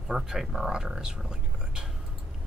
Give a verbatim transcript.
Orkite Marauder is really good.